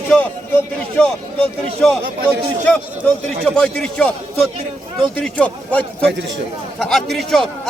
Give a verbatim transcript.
চৌত্রিশশো চৌত্রিশশো চৌত্রিশশো চৌত্রিশশো পঁয়ত্রিশশো ছত্রিশ চৌত্রিশশো পঁয়ত্রিশশো আটত্রিশশো